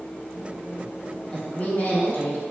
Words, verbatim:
and three men injured.